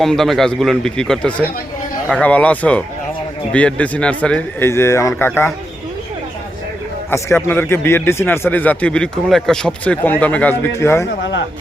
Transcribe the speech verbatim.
কম দামে গাছগুলো বিক্রি করতেছে। কাকা ভালো আছো? বিএডিসি নার্সারির এই যে আমার কাকা, আজকে আপনাদেরকে বিএডিসি নার্সারির জাতীয় বৃক্ষমেলা একটা সবচেয়ে কম দামে গাছ বিক্রি হয়